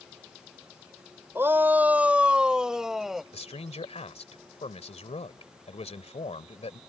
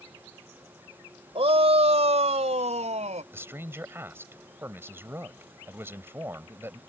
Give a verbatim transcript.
Oh! The stranger asked for Missus Rugg and was informed that